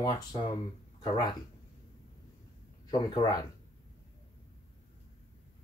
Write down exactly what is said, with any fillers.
Watch some karate. Show me karate.